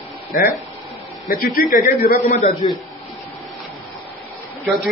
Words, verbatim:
Hein? Mais tu tues quelqu'un, il ne sait pas comment tu as tué. Tu as tué.